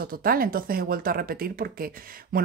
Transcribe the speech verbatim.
total, entonces he vuelto a repetir porque, bueno,